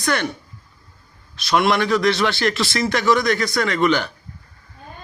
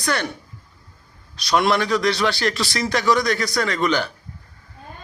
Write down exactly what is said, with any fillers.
সম্মানিত দেশবাসী, একটু চিন্তা করে দেখেছেন এগুলা?